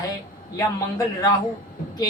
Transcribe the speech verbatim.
है या मंगल राहु के